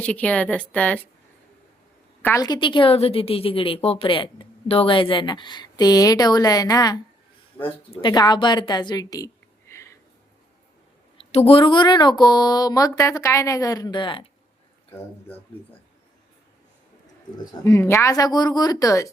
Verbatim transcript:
खेळत असतास. काल किती खेळत होती ती तिकडे कोपऱ्यात दोघाय जण. ते हे ठेवलंय ना ते घाबरता सुट्टी. तू गुरगुरू नको मग त्याच काय नाही करणार. या असा गुरगुरतस